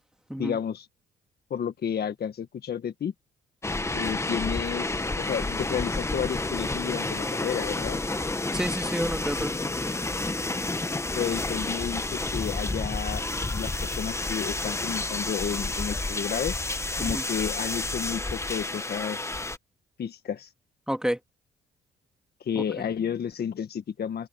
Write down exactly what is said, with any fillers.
Ujú. digamos, por lo que alcancé a escuchar de ti, eh, tienes, o sea, te realizaste varios proyectos durante tu carrera, ¿verdad? Sí, sí, sí, uno que otro. Pues ahí me dice que allá las personas que están comenzando en, en el posgrado, como Ujú. que han hecho muy poco de cosas físicas, Ok, ok. que a ellos les se intensifica más